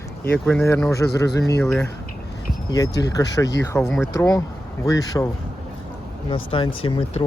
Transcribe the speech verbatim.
Як ви, мабуть, вже зрозуміли, я тільки що їхав в метро, вийшов на станції метро